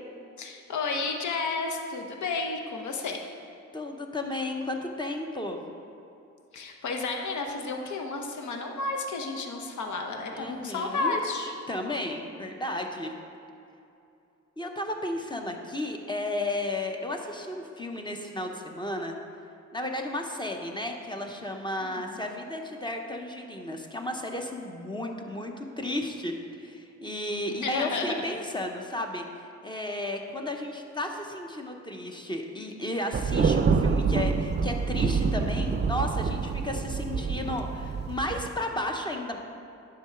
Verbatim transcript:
Oi, Jess, tudo bem com você? Tudo também. Quanto tempo? Pois é, menina, fazer o quê? Uma semana ou mais que a gente não se falava, né? Tava com Uhum. saudade. Também, verdade. E eu tava pensando aqui, é, eu assisti um filme nesse final de semana, na verdade uma série, né? Que ela chama Se a Vida Te Der Tangerinas, que é uma série assim muito, muito triste. E, e aí eu fiquei pensando, sabe? É, quando a gente tá se sentindo triste e, e assiste um filme que é, que é triste também, nossa, a gente fica se sentindo mais pra baixo ainda.